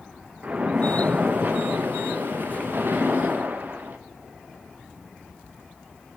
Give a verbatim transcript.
(no speech)